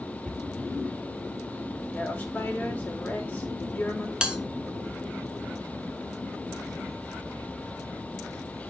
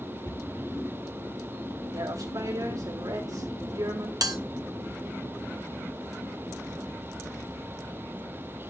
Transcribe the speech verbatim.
There are spiders and rats in German.